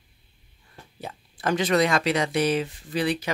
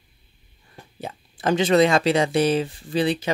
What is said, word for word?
yeah, I'm just really happy that they've really kept